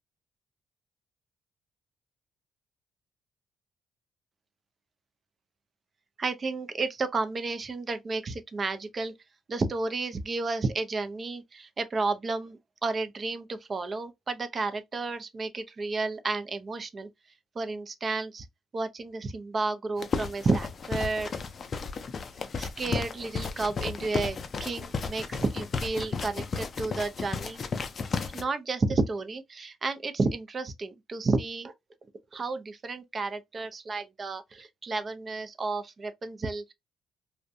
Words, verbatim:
I think it's the combination that makes it magical. The stories give us a journey, a problem, or a dream to follow, but the characters make it real and emotional. For instance, watching the Simba grow from a sacred, scared little cub into a king makes you feel connected to the journey, not just the story. And it's interesting to see how different characters like the cleverness of Rapunzel